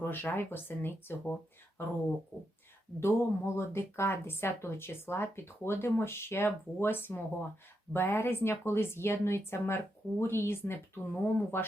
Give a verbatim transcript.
врожай восени цього року. До молодика десятого числа підходимо ще восьмого березня, коли з'єднується Меркурій з Нептуном у вашому